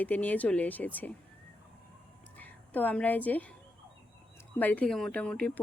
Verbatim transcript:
বাড়িতে নিয়ে চলে এসেছে। তো আমরা এই যে বাড়ি থেকে মোটামুটি